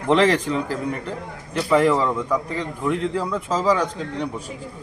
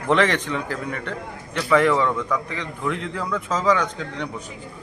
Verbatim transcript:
বলে গেছিলেন ক্যাবিনেটে যে ফ্লাইওভার হবে, তার থেকে ধরি যদি আমরা ছয়বার আজকের দিনে বসেছি।